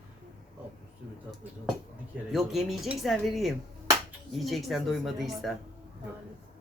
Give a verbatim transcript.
Yok, yemeyeceksen vereyim. Yiyeceksen doymadıysa.